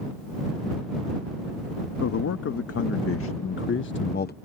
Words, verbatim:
So the work of the congregation increased and multiplied.